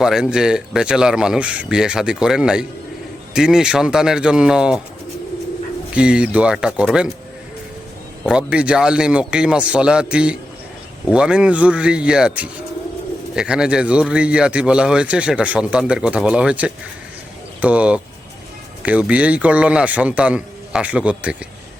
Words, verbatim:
পারেন যে ব্যাচেলার মানুষ, বিয়ে শাদী করেন নাই, তিনি সন্তানের জন্য কি দোয়াটা করবেন? রব্বি জাআলনি মুকিমাস সালাতি ওয়া মিন যুররিয়াতি। এখানে যে যুররিয়াতি বলা হয়েছে সেটা সন্তানদের কথা বলা হয়েছে। তো কেউ বিয়েই করলো না, সন্তান আসলো কোত্থেকে?